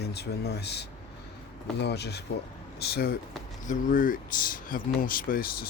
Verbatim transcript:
into a nice larger spot. So the roots have more space to